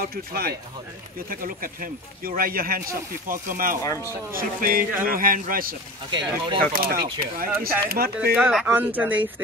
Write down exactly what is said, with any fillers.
How to try? You take a look at him. You raise your hands up before come out. Arms. Simply two hand rise up. Okay, before come out. Right? Okay. It's go underneath.